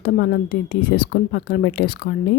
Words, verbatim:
మనం దీన్ని తీసేసుకొని పక్కన పెట్టేసుకోండి.